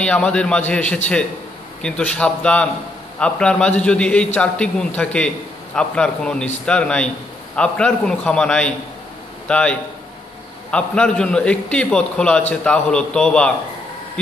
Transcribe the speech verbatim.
আমাদের মাঝে এসেছে, কিন্তু সাবধান, আপনার মাঝে যদি এই চারটি গুণ থাকে আপনার কোনো নিস্তার নাই, আপনার কোনো ক্ষমা নাই। তাই আপনার জন্য একটি পথ খোলা আছে, তা হলো তওবা।